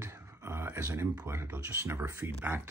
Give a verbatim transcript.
uh, as an input, it'll just never feed back